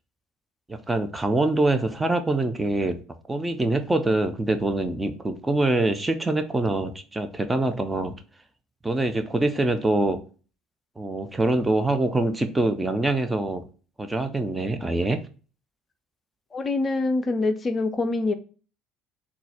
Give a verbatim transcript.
약간 강원도에서 살아보는 게 막 꿈이긴 했거든. 근데 너는 이 그 꿈을 실천했구나. 진짜 대단하다. 너네 이제 곧 있으면 또, 어, 결혼도 하고, 그럼 집도 양양에서 거주하겠네, 아예? 우리는 근데 지금 고민이